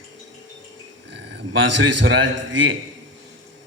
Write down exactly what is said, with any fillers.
बांसुरी स्वराज जी